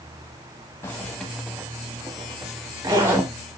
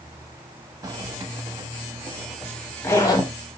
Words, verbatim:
(no speech)